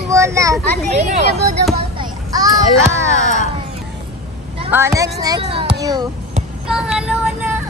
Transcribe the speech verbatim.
Bola. Ano yung bola ba tayo? Wala. Ah, next, next. You. Kang alawa na.